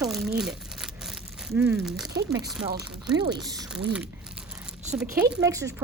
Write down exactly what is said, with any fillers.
really need it. Mmm, this cake mix smells really sweet. So the cake mix is